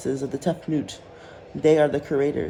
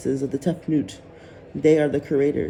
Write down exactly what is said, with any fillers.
of the Tough Newt. They are the curators.